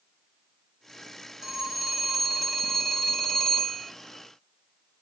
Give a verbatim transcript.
(no speech)